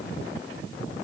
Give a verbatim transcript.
(no speech)